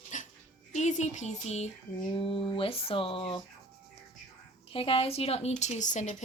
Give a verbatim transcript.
Easy peasy whistle. Okay guys, you don't need to send a picture.